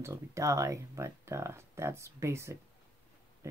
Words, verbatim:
until we die, but uh, that's basic